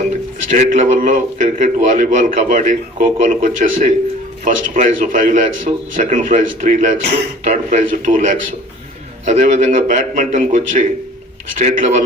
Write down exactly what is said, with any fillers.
State లెవెల్లో cricket, volleyball, kabaddi, ఖోఖోలకు వచ్చేసి first prize five lakhs, second prize three lakhs, third prize two lakhs. అదేవిధంగా బ్యాడ్మింటన్కి వచ్చి స్టేట్ లెవెల్